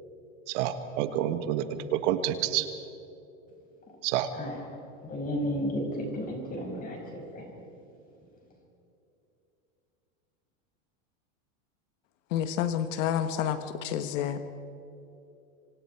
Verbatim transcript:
Sawa, mpaka tunaweza kutupa context. Sawa. Ni Sanzu mtaalamu sana kuchezea.